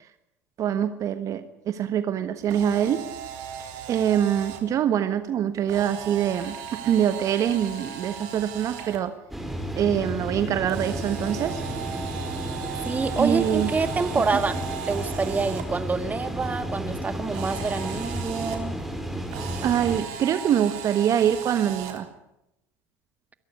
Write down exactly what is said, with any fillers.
Podemos pedirle esas recomendaciones a él. Em, yo, bueno, no tengo mucha idea así de, de hoteles ni de esas plataformas, pero eh, me voy a encargar de eso entonces. Sí, oye, ¿en Y qué temporada te gustaría ir? ¿Cuando neva? ¿Cuando está como más veraniego? ay, creo que me gustaría ir cuando nieva.